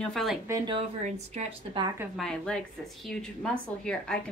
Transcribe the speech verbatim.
You know, if I like bend over and stretch the back of my legs, this huge muscle here, I can